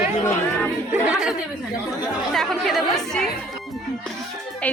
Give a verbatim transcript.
এখন খেতে বসছি।